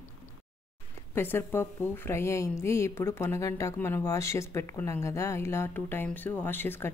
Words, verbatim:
పెసరపప్పు ఫ్రై అయింది. ఇప్పుడు పొనగంటాకు మనం వాష్ చేసి పెట్టుకున్నాం కదా, ఇలా టూ టైమ్స్ వాష్ చేసి కట్